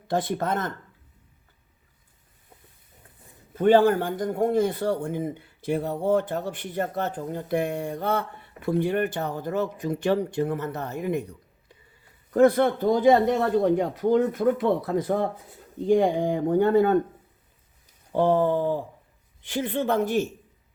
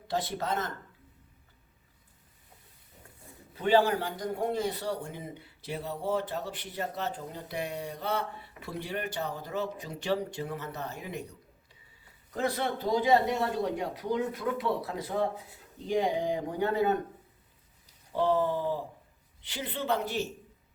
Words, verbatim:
다시 반환. 분량을 만든 공정에서 원인 제거하고 작업 시작과 종료 때가 품질을 좌우하도록 중점 점검한다. 이런 얘기고. 그래서 도저히 안 돼가지고 이제 풀 프루프 하면서 이게 뭐냐면은 어 실수 방지